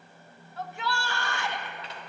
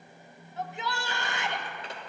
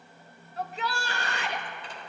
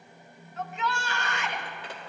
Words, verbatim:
Oh God!